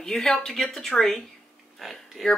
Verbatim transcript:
You helped to get the tree. I did. Your